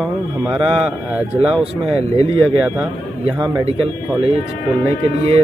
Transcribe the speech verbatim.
हमारा जिला उसमें ले लिया गया था। यहाँ मेडिकल कॉलेज खोलने के लिए